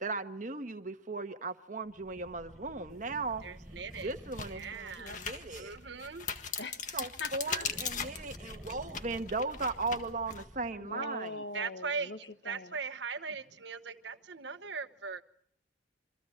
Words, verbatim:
that I knew you before I formed you in your mother's womb. Now, this is when it's knitted. Mm-hmm. So formed and knitted and woven, those are all along the same line. That's why. That's why it highlighted to me. I was like, that's another ver